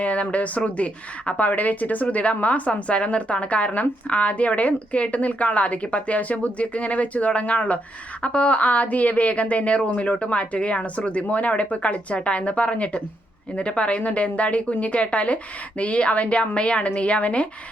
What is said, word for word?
നമ്മുടെ ശ്രുതി. അപ്പോൾ അവിടെ വെച്ചിട്ട് ശ്രുതിയുടെ അമ്മ സംസാരം നിർത്താണ്. കാരണം ആദ്യം അവിടെ കേട്ട് നിൽക്കാണല്ലോ, ആദ്യക്ക് ഇപ്പം അത്യാവശ്യം ബുദ്ധിയൊക്കെ ഇങ്ങനെ വെച്ച് തുടങ്ങാണല്ലോ. അപ്പോൾ ആദ്യയെ വേഗം തന്നെ റൂമിലോട്ട് മാറ്റുകയാണ് ശ്രുതി. മോൻ അവിടെ പോയി കളിച്ചാട്ടാ എന്ന് പറഞ്ഞിട്ട്. എന്നിട്ട് പറയുന്നുണ്ട്, എന്താടി കുഞ്ഞ് കേട്ടാൽ നീ അവൻ്റെ അമ്മയാണ്, നീ അവനെ